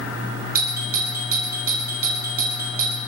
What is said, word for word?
(no speech)